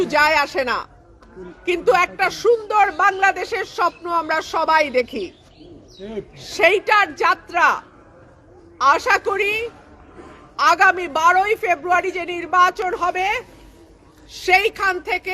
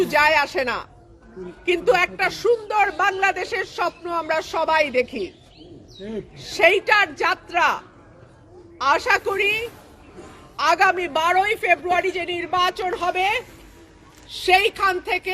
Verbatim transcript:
যায় আসে না, কিন্তু একটা সুন্দর বাংলাদেশের স্বপ্ন আমরা সবাই দেখি। সেইটার যাত্রা আশা করি আগামী বারোই ফেব্রুয়ারি যে নির্বাচন হবে সেইখান থেকে